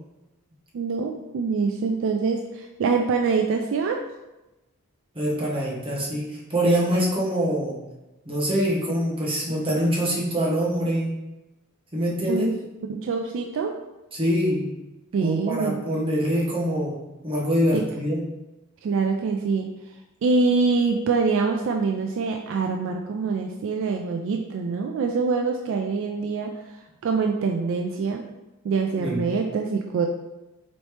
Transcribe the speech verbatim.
No, eso entonces, la empanadita sí va. Lo de empanaditas, sí. Podríamos es como, no sé, como pues montar un chocito al hombre, ¿sí me entiendes? Un, un chopsito. Sí, como Sí, para bueno, ponerle como, como algo sí, divertido. claro que sí. Y podríamos también, no sé, armar como un estilo de jueguitos, ¿no? Esos juegos que hay hoy en día como en tendencia de hacer Sí. retas y cosas.